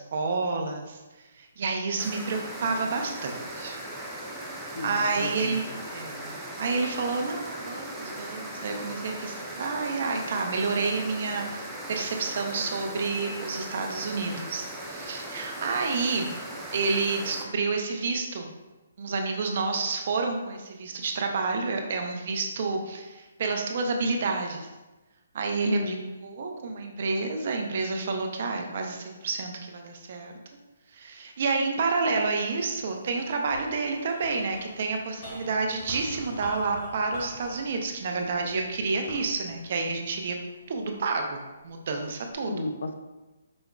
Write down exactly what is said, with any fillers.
escolas, e aí isso me preocupava bastante. Aí ele, aí ele falou, não, eu comecei a pesquisar e ai, tá, melhorei a minha percepção sobre os Estados Unidos. Aí ele descobriu esse visto. Uns amigos nossos foram com esse visto de trabalho, é um visto pelas tuas habilidades. Aí ele aplicou com uma empresa, a empresa falou que ah, é quase cem por cento que vai dar certo. E aí, em paralelo a isso, tem o trabalho dele também, né? Que tem a possibilidade de se mudar lá para os Estados Unidos, que na verdade eu queria isso, né? Que aí a gente iria tudo pago, mudança, tudo.